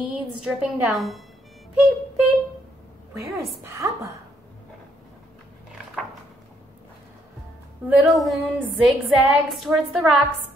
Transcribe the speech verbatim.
Beads dripping down. Peep, peep. Where is Papa? Little loon zigzags towards the rocks.